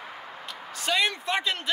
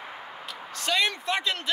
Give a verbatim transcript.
Same fucking